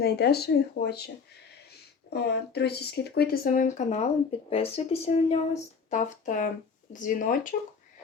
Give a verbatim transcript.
знайде, що він хоче. Друзі, слідкуйте за моїм каналом, підписуйтеся на нього, ставте дзвіночок.